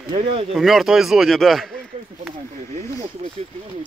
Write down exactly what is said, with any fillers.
В мертвой зоне, да. Я не думал, что в